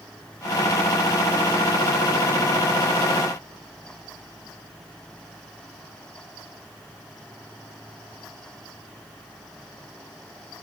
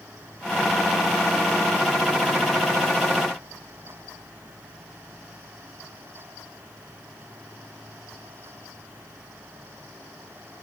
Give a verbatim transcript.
(no speech)